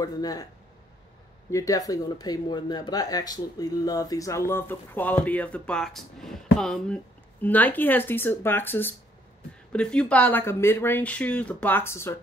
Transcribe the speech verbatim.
than that. You're definitely going to pay more than that. But I absolutely love these. I love the quality of the box. Um, Nike has decent boxes, but if you buy like a mid-range shoe, the boxes are